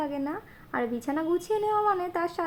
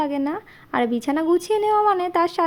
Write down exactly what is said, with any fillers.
লাগে না। আর বিছানা গুছিয়ে নেওয়া মানে তার সাথে